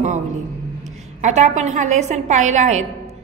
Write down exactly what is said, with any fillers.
माऊली. आता आपण हा लेसन पाहिला आहे.